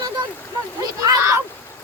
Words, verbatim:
Mag- mag-